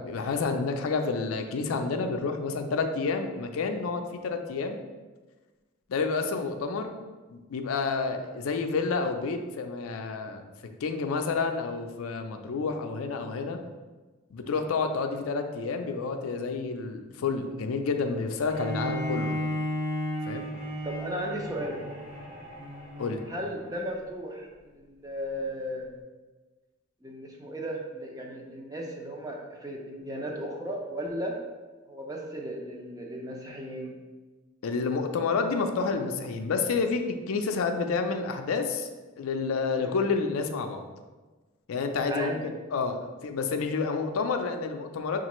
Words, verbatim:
بيبقى مثلا عندك حاجه في الكنيسه عندنا، بنروح مثلا ثلاث ايام مكان نقعد فيه ثلاث ايام. ده بيبقى اصلا مؤتمر، بيبقى زي فيلا او بيت في في الكينج مثلا، او في مطروح او هنا او هنا. بتروح تقعد تقضي فيه ثلاث ايام، بيبقى وقت زي الفل، جميل جدا، بيفصلك عن العالم كله. فاهم؟ طب انا عندي سؤال، قول لي. هل ده مفتوح لل لل اسمه ايه ده، ل- يعني للناس اللي هم في ديانات اخرى، ولا هو بس لل... لل... للمسيحيين؟ المؤتمرات دي مفتوحه للمسيحيين بس، في الكنيسه ساعات بتعمل احداث لل... لكل الناس مع بعض. يعني انت عادي عادي. ممكن اه في، بس مش بيبقى مؤتمر، لان المؤتمرات